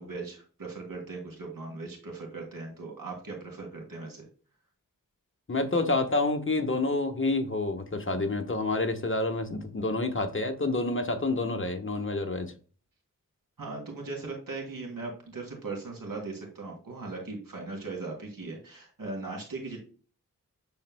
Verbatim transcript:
Veg prefer करते हैं, कुछ लोग नॉन वेज प्रेफर करते हैं, तो आप क्या प्रेफर करते हैं वैसे? मैं तो चाहता हूँ कि दोनों ही हो, मतलब शादी में तो हमारे रिश्तेदारों में से दोनों ही खाते हैं, तो दोनों, मैं चाहता हूँ दोनों रहे, नॉन वेज और वेज। हाँ, तो मुझे ऐसा लगता है कि ये मैं अपनी तरफ से पर्सनल सलाह दे सकता हूँ आपको, हालांकि फाइनल चॉइस आप ही की है। अ, नाश्ते की